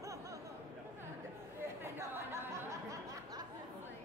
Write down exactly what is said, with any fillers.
I know, I know, I know.